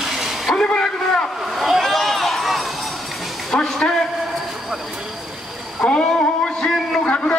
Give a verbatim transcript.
とんでもないことだ。そして後方支援の拡大